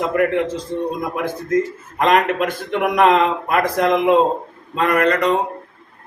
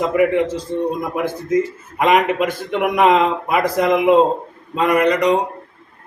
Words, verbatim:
సపరేట్గా చూస్తూ ఉన్న పరిస్థితి. అలాంటి పరిస్థితులు ఉన్న పాఠశాలల్లో మనం వెళ్ళడం,